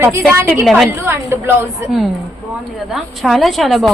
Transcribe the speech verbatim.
Perfect level and blouse బాగుంది కదా, చాలా చాలా బాగుంది.